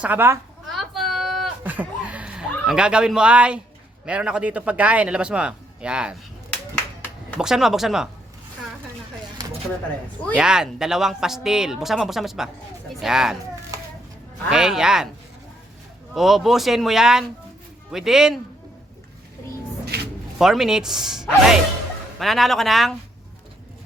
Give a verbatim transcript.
Saka ba? Opo! Ang gagawin mo ay, meron ako dito pagkain, nalabas mo. Yan. Buksan mo, buksan mo. Ah, na kaya. Buksan mo parehas. Yan, dalawang pastil. Buksan mo, buksan mo isa pa. Yan. Okay, yan. Uubusin mo yan within four minutes. Okay. Mananalo ka ng